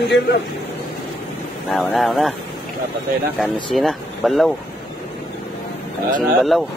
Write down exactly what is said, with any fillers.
Nào nào na. Kansi na, balaw. Kansin balaw.